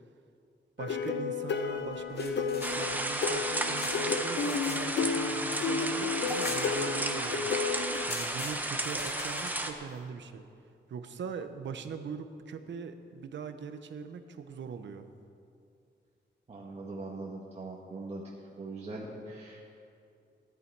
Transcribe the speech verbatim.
Başka insanlara, başka devletlere çok önemli bir şey. Yoksa başına buyruk bir köpeği bir daha geri çevirmek çok zor oluyor. Anladım anladım tamam. Onu da o yüzden